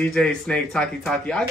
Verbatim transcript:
D J Snake, Taki Taki. I